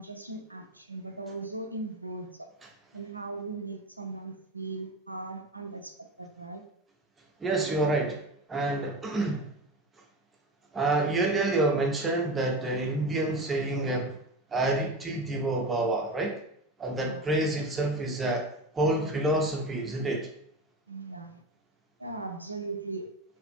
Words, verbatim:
just an action, but also in words and how you make someone feel heard and respected, right? Yes, you are right. And uh, earlier you have mentioned that uh, Indian saying uh, Ariti Divo Bhava, right? And that praise itself is a whole philosophy, isn't it? Yeah, yeah, absolutely.